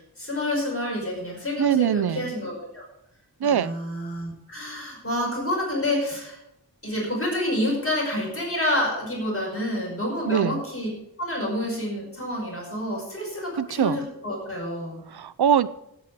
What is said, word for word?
스멀스멀 이제 그냥 슬금슬금 이렇게 네네네. 하신 거군요. 네. 아. 와 그거는 근데 이제 보편적인 이웃 간의 갈등이라기보다는 너무 네. 명확히 선을 넘으신 상황이라서 스트레스가 받긴 그쵸. 하셨을 것 같아요. 어